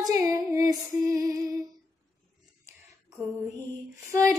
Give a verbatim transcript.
जैसे कोई फर